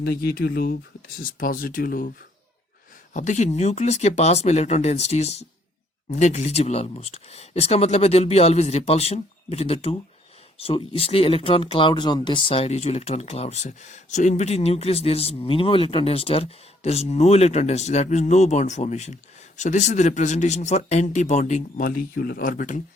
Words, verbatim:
Negative loop, this is positive loop. अब देखिए nucleus के पास में electron density is negligible almost, इसका मतलब है there will be always repulsion between the two, सो इसलिए electron cloud is on this side, ये जो इलेक्ट्रॉन क्लाउड्स है। सो in between nucleus there is minimum electron density, there is no electron density, that means no bond formation. So this is the representation for anti-bonding molecular orbital